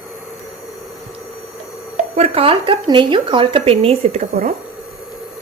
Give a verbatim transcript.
ஒரு கால் கப் நெய்யும் கால் கப் எண்ணெயும் சேர்த்துக்க போகிறோம்.